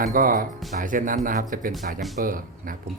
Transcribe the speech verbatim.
ก็สายเส้นนั้นนะครับจะเป็นสายจัมเปอร์นะผม